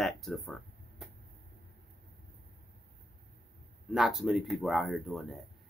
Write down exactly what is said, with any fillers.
back to the front. Not too many people are out here doing that.